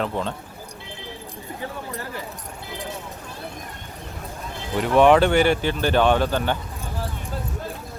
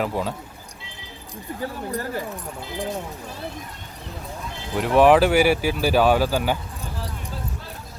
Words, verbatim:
പോണേ. ഒരുപാട് പേര് എത്തിയിട്ടുണ്ട് രാവിലെ തന്നെ.